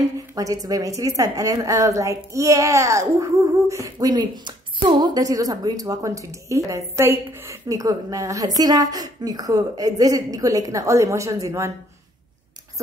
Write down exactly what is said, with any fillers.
wanted to buy my T V stand, and then I was like, yeah, woohoo, win-win. So that is what I'm going to work on today. That's like Nico na hasira, Nico excited, Nico like na all emotions in one.